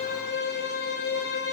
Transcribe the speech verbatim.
(no speech)